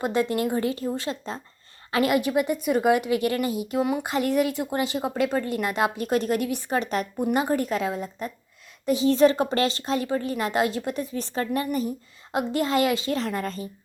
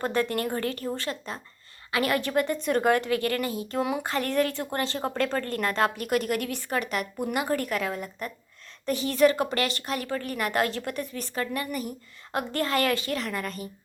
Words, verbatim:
पद्धतीने घडी ठेवू शकता आणि अजिबातच चुरगळत वगैरे नाही. किंवा मग खाली जरी चुकून असे कपडे पडली ना तर आपली कधी कधी विस्कटतात, पुन्हा घडी कराव्या लागतात. तर ही जर कपडे अशी खाली पडली ना तर अजिबातच विस्कटणार नाही, अगदी हाय अशी राहणार आहे.